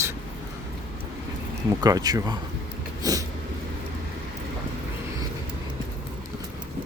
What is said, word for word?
Мукачево.